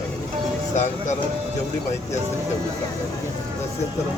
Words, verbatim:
सांगताना जेवढी माहिती असेल तेवढी सांगायची, नसेल तर